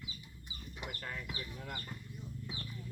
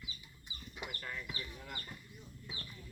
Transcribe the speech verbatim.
ไปใช้กินเท่านั้น